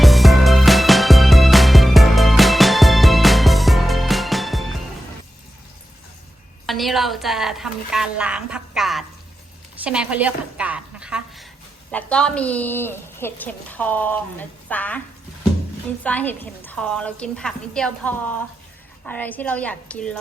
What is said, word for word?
วันนี้เราจะทำการล้างผักกาดใช่ไหมเขาเรียกผักกาดนะคะแล้วก็มีเห็ดเข็มทองนะจ๊ะนี่จ้าเห็ดเข็มทองเรากินผักนิดเดียวพออะไรที่เราอยากกิน